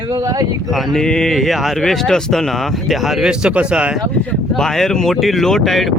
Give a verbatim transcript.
आणि हे हार्वेस्ट असतं ना, ते हार्वेस्टचं कसं आहे, बाहेर मोठी लो टाईड